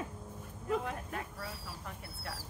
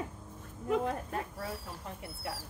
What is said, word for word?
You know what? That growth on pumpkin's gotten